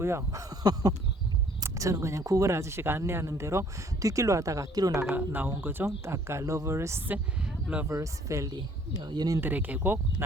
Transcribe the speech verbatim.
고요. 저는 그냥 구글 아저씨가 안내하는 대로 뒷길로 하다가 앞길로 나가, 나온 거죠. 아까 러버스, 러버스 밸리, 연인들의 계곡.